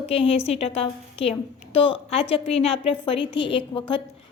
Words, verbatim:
કે એંસી ટકા કેમ? તો આ ચક્રીને આપણે ફરીથી એક વખત